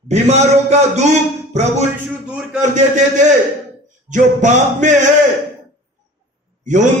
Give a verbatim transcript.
बीमारों का दुख प्रभु यीशु दूर कर देते थे। जो पाप में है, यौन